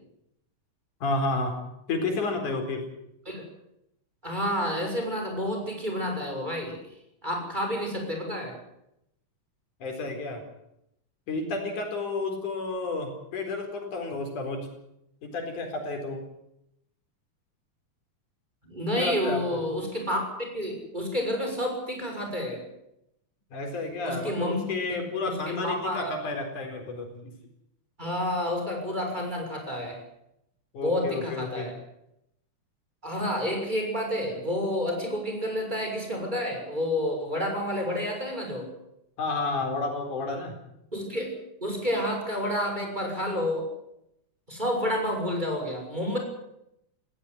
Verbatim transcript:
हाँ हाँ हाँ, फिर कैसे बनाता है वो फिर? फिर हाँ ऐसे बनाता, बहुत तीखी बनाता है वो भाई। आप खा भी नहीं सकते पता है। ऐसा है क्या? फिर इतना तीखा तो उसको पेट दर्द करता होगा उसका रोज, इतना तीखा खाता है तो। क्या नहीं, लगता वो है आपको? उसके पापा भी, उसके घर में सब तीखा खाते हैं। ऐसा है क्या? उसकी मतलब उसके मम्मी, पूरा उसके खानदान ही पापा। तीखा खाता है लगता है मेरे को तो। हाँ उसका पूरा खानदान खाता है। बहुत ओके तीखा ओके खाता ओके। है। हाँ एक एक बात है, वो अच्छी कुकिंग कर लेता है किसमें पता है, वो वड़ा पाव वाले बड़े आता है ना जो, हाँ हाँ हाँ, वड़ा पाव का वड़ा ना। उसके उसके हाथ का वड़ा आप एक बार खा लो, सब वड़ा पाव भूल जाओगे आप मुंबई।